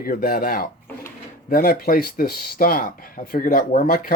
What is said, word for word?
figured that out. Then I placed this stop. I figured out where my